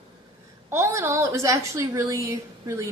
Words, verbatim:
All in all, it was actually really, really